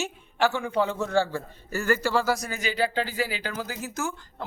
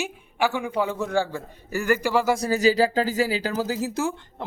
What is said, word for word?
এখনই ফলো করে রাখবেন। এই যে দেখতে পাচ্ছেন যে এটা একটা ডিজাইন, এটার মধ্যে কিন্তু